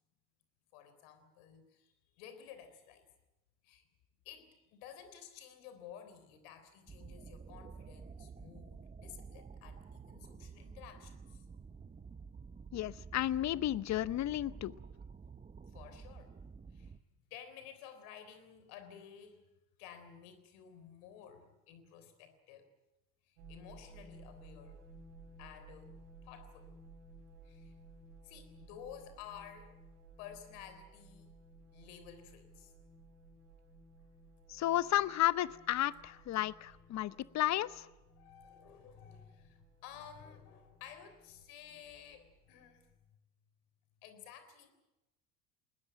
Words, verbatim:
For example, regular exercise. It doesn't just change your body, it actually changes your confidence, mood, discipline, and even social interactions. Yes, and maybe journaling too. For sure. ten minutes of writing a day can make you more introspective, emotionally aware, and uh, thoughtful. See, those are personality label traits. So some habits act like multipliers. Um, I would say exactly.